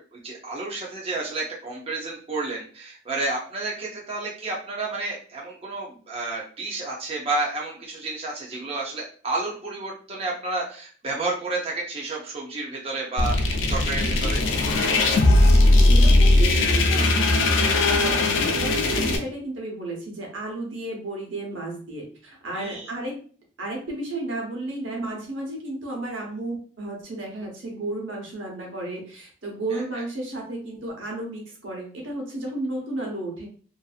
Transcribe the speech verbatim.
ওই যে আলুর সাথে যে আসলে একটা কম্পারিজন করলেন, মানে আপনাদের ক্ষেত্রে তাহলে কি আপনারা মানে এমন কোন আ ডিশ আছে বা এমন কিছু জিনিস আছে যেগুলো আসলে আলুর পরিবর্তনে আপনারা ব্যবহার করে থাকেন সেইসব সবজির ভেতরে বা তরকারির ভেতরে? এরকম স্পেশাল কিছু বলতে গেলে এখানে দুই টাই কিন্তু আমি বলেছি যে আলু দিয়ে, বড়ি দিয়ে, মাছ দিয়ে। আর হুম, আরেক আরেকটা বিষয় না বললেই নয়, মাঝে, মাঝে কিন্তু আমার আম্মু হচ্ছে দেখা যাচ্ছে গরুর মাংস রান্না করে। তো হ্যাঁ, গরুর হ্যাঁ। মাংসের সাথে কিন্তু আলু মিক্স করে। এটা হচ্ছে যখন নতুন আলু ওঠে।